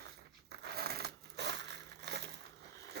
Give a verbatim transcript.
(no speech)